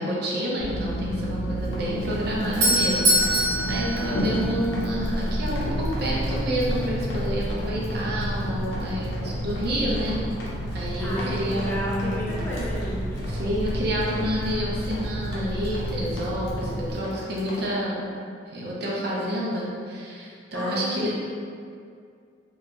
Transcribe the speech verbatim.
rotina, então tem que ser uma coisa bem programada mesmo. Aí eu estava vendo uma que é um pouco perto mesmo para eles poderem aproveitar, é, do Rio, né? Aí eu queria, eu queria uma de uma semana ali, Teresópolis, Petrópolis, tem muita é, hotel fazenda, então acho que